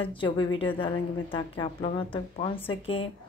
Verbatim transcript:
जो भी वीडियो डालेंगे मैं ताकि आप लोगों तक पहुंच सके।